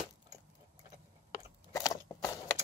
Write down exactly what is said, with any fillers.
(no speech)